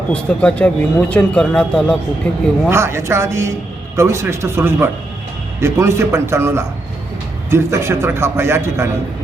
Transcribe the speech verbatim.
पुस्तकाच्या विमोचन करण्यात आला कुठे किंवा हां याच्या आधी कविश्रेष्ठ सुरेश भट एकोणीसशे पंच्याण्णवला तीर्थक्षेत्र खापा या ठिकाणी